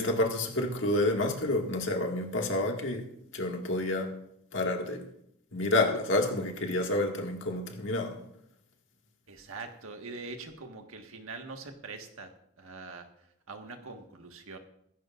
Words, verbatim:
esta parte es súper cruda y demás, pero no sé, a mí me pasaba que yo no podía parar de mirarla, ¿sabes? Como que quería saber también cómo terminaba. Exacto, y de hecho como que el final no se presta a, a una conclusión.